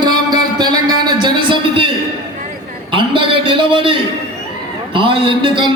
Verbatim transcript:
రామ్ గారు తెలంగాణ జనసమితి అండగా నిలబడి ఆ ఎన్నికల్లో